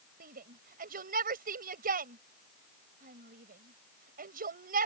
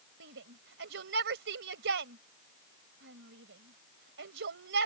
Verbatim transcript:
leaving, and you'll never see me again. I'm leaving, and you'll never